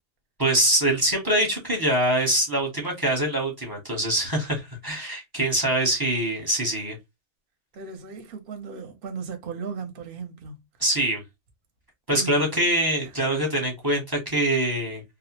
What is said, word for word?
Pues él siempre ha dicho que ya es la última que hace, la última, entonces quién sabe si, si sigue. Pero eso dijo cuando, cuando sacó Logan, por ejemplo. Sí, pues claro Mm, que, claro que ten en cuenta que